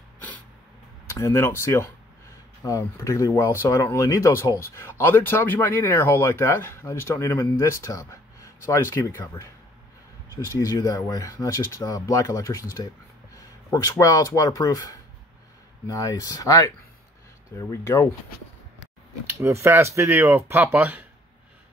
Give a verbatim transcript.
and they don't seal um, particularly well, so I don't really need those holes. Other tubs, you might need an air hole like that. I just don't need them in this tub, so I just keep it covered. Just easier that way. And that's just uh, black electrician's tape. Works well, it's waterproof. Nice. All right, there we go. The fast video of Papa.